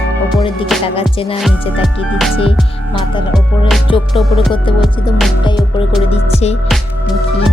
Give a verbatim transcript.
ওপরের দিকে তাকাচ্ছে না, নিচে তাকিয়ে দিচ্ছে, মাথার ওপরে চোখটা ওপরে করতে বলছে তো মুখটাই ওপরে করে দিচ্ছে।